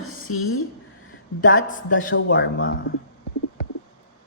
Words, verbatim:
See? That's the shawarma.